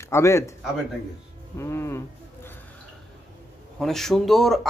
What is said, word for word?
আবেদ আবেদ টাঙ্গি হুম অনেক সুন্দর